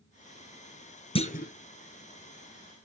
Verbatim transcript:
(no speech)